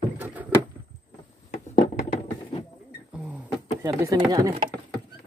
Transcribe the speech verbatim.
Habis na minyak nih.